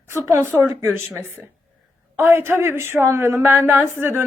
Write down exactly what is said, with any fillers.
Sponsorluk görüşmesi. Ay tabii Büşra Nur Hanım, benden size dönem